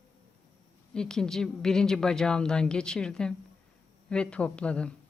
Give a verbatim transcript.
ikinci birinci bacağımdan geçirdim ve topladım.